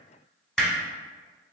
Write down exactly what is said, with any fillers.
(no speech)